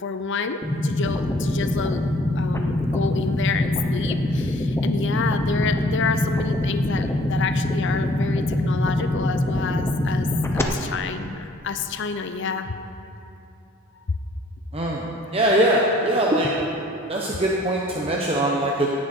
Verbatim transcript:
for one to, jo- to just like, um, go in there and sleep. And yeah, there there are so many things that, that actually are very technological as well as as, as China. As China, yeah. Mm. Yeah, yeah, yeah. Like that's a good point to mention on like a